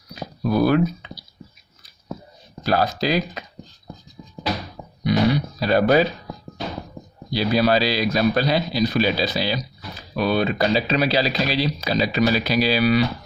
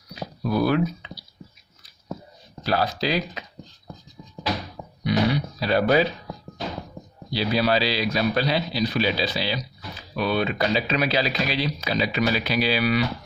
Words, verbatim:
wood, plastic, rubber, ये भी हमारे एग्जाम्पल हैं, इन्सुलेटर्स हैं ये। और कंडक्टर में क्या लिखेंगे जी, कंडक्टर में लिखेंगे